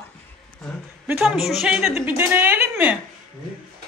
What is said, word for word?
Bir tane şu şeyi dedi bir deneyelim mi? Ne?